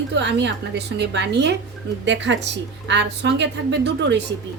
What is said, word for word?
কিন্তু আমি আপনাদের সঙ্গে বানিয়ে দেখাচ্ছি, আর সঙ্গে থাকবে দুটো রেসিপি।